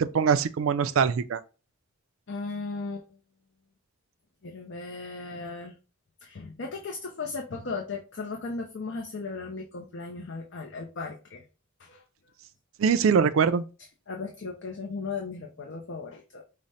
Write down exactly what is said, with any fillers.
te ponga así como nostálgica? Mm, quiero ver. Fíjate que esto fue hace poco. Te acuerdo cuando fuimos a celebrar mi cumpleaños al, al, al parque. Sí, sí, lo recuerdo. A ver, creo que ese es uno de mis recuerdos favoritos.